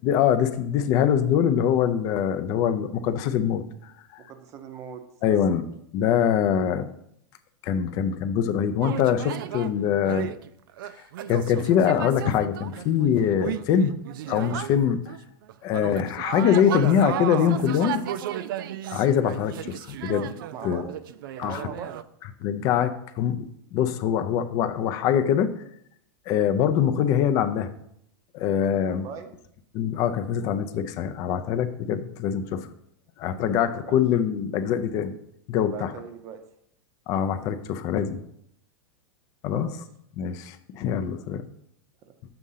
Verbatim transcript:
دي اه ديس ديسلي هالوز دول اللي هو ال- اللي هو مقدسات الموت. مقدسات الموت. ايوه ده كان كان كان جزء رهيب. هو انت شفت ال- Oui, كان كان في بقى اقول لك حاجه، كان في oui, فيلم او مش فيلم، آه حاجه زي تجميع كده ليهم كلهم. عايز ابعتها لك تشوفها بجد. مع بعض. آه، هترجعك. هم- بص هو هو هو هو حاجه كده. آه برضو المخرجه هي اللي عاملاها. اه والله. آه، كانت نزلت على نتفليكس. هبعتها لك بجد، لازم تشوفها. هترجعك لكل الاجزاء دي تاني، الجو بعتها بتاعها. لي دلوقتي. اه هبعتها لك تشوفها لازم. خلاص ماشي. يلا سلام.